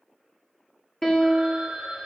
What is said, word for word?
(no speech)